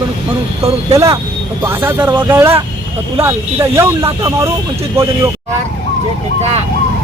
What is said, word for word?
म्हणून करून केला, पण तू असा जर वगळला तर तुला तिथे येऊन लाथा मारू वंचित बहुजन युवक